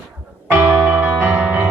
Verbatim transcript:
(no speech)